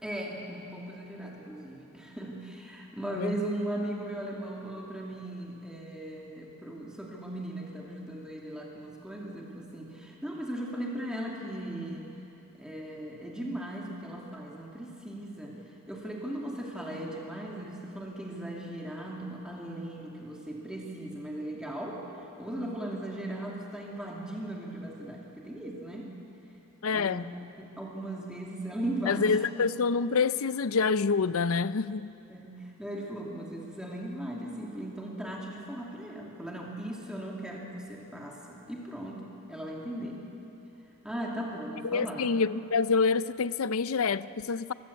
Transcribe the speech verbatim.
É, um pouco exagerado, inclusive. Uma vez um amigo meu alemão falou pra mim é, pro, sobre uma menina que estava ajudando ele lá com umas coisas, ele falou assim, não, mas eu já falei pra ela que é, é demais o que ela faz, não precisa. Eu falei, quando você fala é demais, você está falando que é exagerado além do que você precisa, mas é legal, ou você está falando exagerado, você está invadindo a minha privacidade, porque tem isso, né? É. Algumas vezes ela invade. Às vezes a pessoa não precisa de ajuda, né? Ele falou, algumas vezes ela invade, assim, falei, então trate de falar pra ela. Fala, não, isso eu não quero que você faça. E pronto, ela vai entender. Ah, tá bom, vou falar. E assim, o brasileiro você tem que ser bem direto, porque se você fala